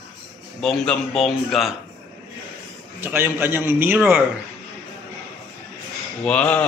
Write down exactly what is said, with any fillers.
Bonggang-bongga. Tsaka yung kanyang mirror. Wow.